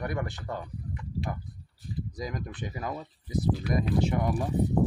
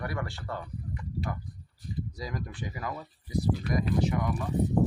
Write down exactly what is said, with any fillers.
غريبة للشيطان. اه زي ما انتم شايفين اهوت. بسم الله ما شاء الله.